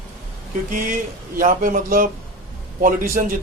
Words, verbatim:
क्योंकि यहाँ पे मतलब पॉलिटिशियन